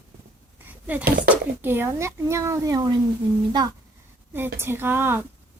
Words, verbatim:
네, 다시 찍을게요. 네, 안녕하세요, 오렌지입니다. 네, 제가